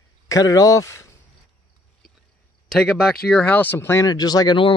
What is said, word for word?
cut it off, take it back to your house and plant it just like a normal